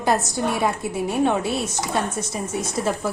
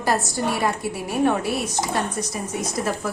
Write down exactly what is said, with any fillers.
ಅಷ್ಟು ನೀರು ಹಾಕಿದ್ದೀನಿ ನೋಡಿ. ಇಷ್ಟು ಕನ್ಸಿಸ್ಟೆನ್ಸಿ, ಇಷ್ಟು ದಪ್ಪ